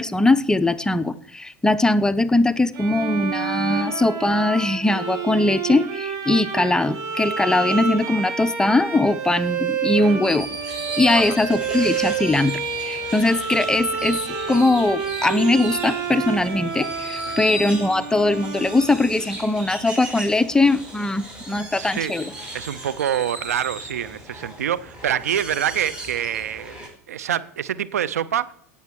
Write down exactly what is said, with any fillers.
personas y es la changua. La changua es de cuenta que es como una sopa de agua con leche y calado, que el calado viene siendo como una tostada o pan y un huevo. Y a esa sopa le echa cilantro. Entonces es, es como, a mí me gusta personalmente, pero no a todo el mundo le gusta porque dicen como una sopa con leche, mmm, no está tan sí, chévere. Es un poco raro, sí, en este sentido. Pero aquí es verdad que, que esa, ese tipo de sopa